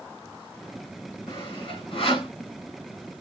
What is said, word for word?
(no speech)